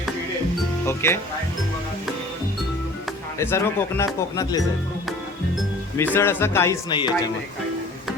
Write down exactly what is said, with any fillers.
Okay, हे सर्व कोकणात कोकणातलेच आहे. मिसळ असं काहीच नाही याच्यामध्ये.